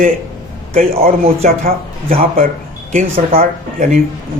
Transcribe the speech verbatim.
कई और मोर्चा था जहां पर केंद्र सरकार यानी